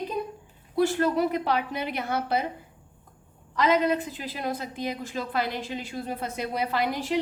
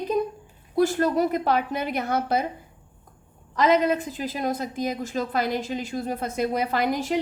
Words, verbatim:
लेकिन कुछ लोगों के पार्टनर यहाँ पर अलग अलग सिचुएशन हो सकती है। कुछ लोग फाइनेंशियल इश्यूज़ में फंसे हुए हैं, फाइनेंशियल